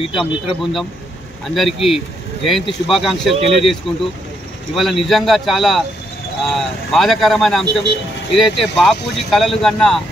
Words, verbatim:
మిగతా మిత్ర బృందం అందరికీ జయంతి శుభాకాంక్షలు తెలియజేసుకుంటూ ఇవాళ నిజంగా చాలా బాధాకరమైన అంశం. ఇదైతే బాపూజీ కలలు కన్నా